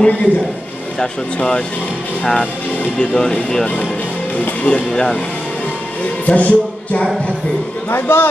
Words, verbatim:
চারশো ছয় সাত ইডি দল ইডি অর্থ চারশো চার থাকবে।